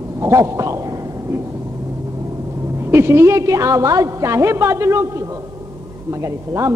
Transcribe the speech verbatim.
खौफ खाओ। इसलिए कि आवाज चाहे बादलों की हो, मगर इस्लाम